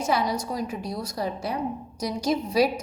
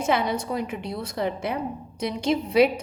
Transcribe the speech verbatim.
channels को introduce करते हैं जिनकी विड्थ